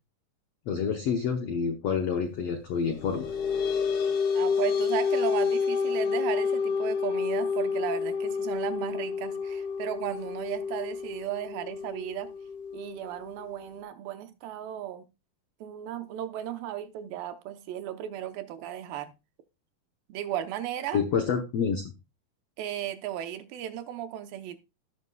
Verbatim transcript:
los ejercicios y igual ahorita ya estoy en forma. Ah, pues tú sabes que lo más difícil es dejar ese tipo de comidas porque la verdad es que sí son las más ricas, pero cuando uno ya está decidido a dejar esa vida y llevar una buena, buen estado, una- unos buenos hábitos, ya pues sí es lo primero que toca dejar. De igual manera, Sí, cuesta al comienzo. eh, te voy a ir pidiendo como consejito